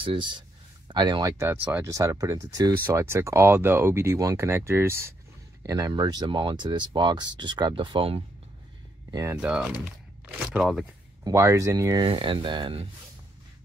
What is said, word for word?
I didn't like that, so I just had to put it into two. So I took all the O B D one connectors and I merged them all into this box. Just grabbed the foam and um, put all the wires in here, and then